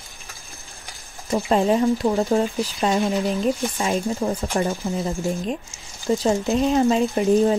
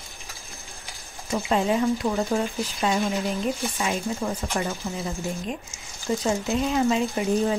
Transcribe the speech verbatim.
तो पहले हम थोड़ा थोड़ा फ़िश फ्राई होने देंगे, फिर साइड में थोड़ा सा कड़क होने रख देंगे। तो चलते हैं हमारी कढ़ी वाली